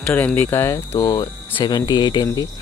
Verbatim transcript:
M B का है तो सेवेंटी एट एम बी